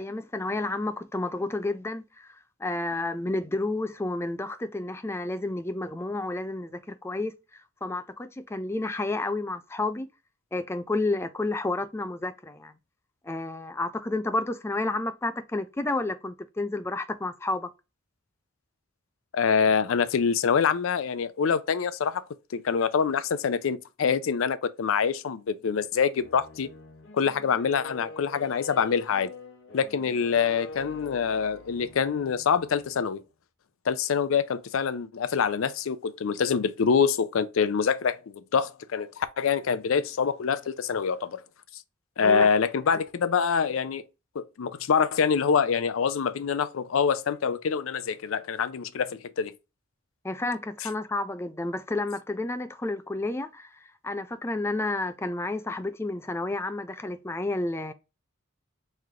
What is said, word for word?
أيام الثانوية العامة كنت مضغوطة جدا، آه، من الدروس ومن ضغطة إن إحنا لازم نجيب مجموع ولازم نذاكر كويس. فما أعتقدش كان لينا حياة قوي مع أصحابي. آه، كان كل كل حواراتنا مذاكرة يعني. آه، أعتقد أنت برضو الثانوية العامة بتاعتك كانت كده ولا كنت بتنزل براحتك مع أصحابك؟ آه، انا في الثانويه العامه يعني اولى وثانيه صراحه كنت كانوا يعتبر من احسن سنتين في حياتي، ان انا كنت معايشهم ب- بمزاجي براحتي. كل حاجه بعملها انا كل حاجه انا عايزها بعملها عادي. لكن اللي كان آه، اللي كان صعب ثالثه ثانوي. ثالثه ثانوي بقى كنت فعلا قافل على نفسي، وكنت ملتزم بالدروس، وكانت المذاكره والضغط كانت حاجه يعني كانت بدايه الصعوبه كلها في ثالثه ثانوي يعتبر. آه لكن بعد كده بقى يعني كنت- ما كنتش بعرف يعني اللي هو يعني اوازن ما بين ان انا اخرج اه واستمتع وكده وان انا اذاكر. لا، كانت عندي مشكله في الحته دي. هي فعلا كانت سنة صعبة جدا، بس لما ابتدينا ندخل الكلية أنا فاكرة إن أنا كان معايا صاحبتي من ثانوية عامة دخلت معايا